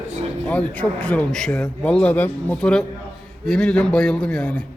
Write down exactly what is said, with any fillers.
Abi çok güzel olmuş ya. Vallahi ben motora yemin ediyorum bayıldım yani.